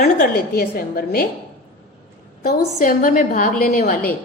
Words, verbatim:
कर लेती है स्वयंवर में, तो उस स्वयंवर में भाग लेने वाले